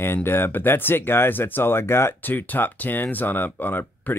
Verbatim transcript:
And uh, but that's it, guys. That's all I got. Two top tens on a on a pretty